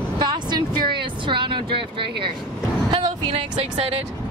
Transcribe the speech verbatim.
Fast and Furious Toronto Drift right here. Hello Phoenix, are you excited?